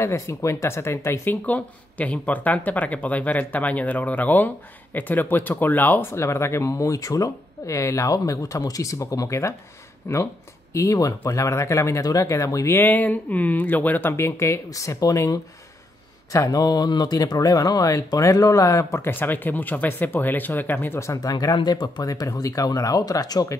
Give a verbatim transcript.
de cincuenta a setenta y cinco, que es importante para que podáis ver el tamaño del ogro dragón. Este lo he puesto con la hoz, la verdad que es muy chulo. Eh, la hoz me gusta muchísimo cómo queda, ¿no? Y bueno, pues la verdad que la miniatura queda muy bien. Mm, lo bueno también que se ponen, o sea, no, no tiene problema, ¿no? El ponerlo, la, porque sabéis que muchas veces pues el hecho de que las miniaturas sean tan grandes pues puede perjudicar una a la otra, choque.